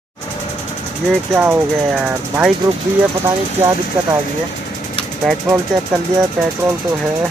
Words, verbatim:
ये क्या हो गया यार, बाइक रुक गई है, पता नहीं क्या दिक्कत आ गई है। पेट्रोल चेक कर लिया, पेट्रोल तो है।